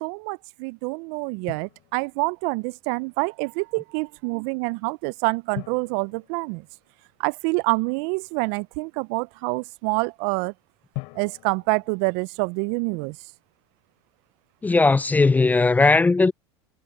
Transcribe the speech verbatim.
so much we don't know yet. I want to understand why everything keeps moving and how the sun controls all the planets. I feel amazed when I think about how small Earth is compared to the rest of the universe. Yeah, same here. And